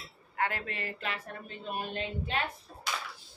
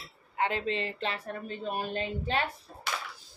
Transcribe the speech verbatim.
আর এবে ক্লাস আরম্ভ হইবে অনলাইন ক্লাস